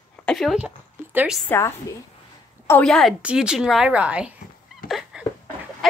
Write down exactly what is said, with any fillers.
I feel like there's Safi. Oh yeah, Deej and Rai Rai.